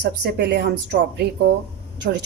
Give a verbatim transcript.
सबसे पहले हम स्ट्रॉबेरी को छोटे